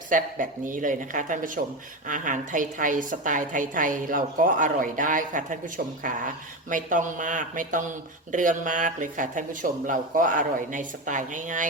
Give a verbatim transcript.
แซ่บแบบนี้เลยนะคะท่านผู้ชมอาหารไทยๆสไตล์ไทยๆเราก็อร่อยได้ค่ะท่านผู้ชมค่ะไม่ต้องมากไม่ต้องเรื่องมากเลยค่ะท่านผู้ชมเราก็อร่อยในสไตล์ง่ายๆ